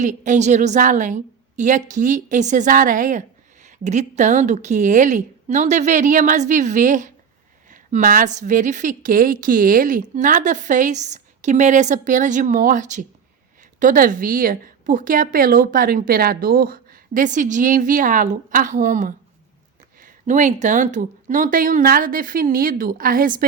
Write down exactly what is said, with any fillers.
em Jerusalém e aqui em Cesareia, gritando que ele não deveria mais viver. Mas verifiquei que ele nada fez que mereça pena de morte. Todavia, porque apelou para o imperador, decidi enviá-lo a Roma. No entanto, não tenho nada definido a respeito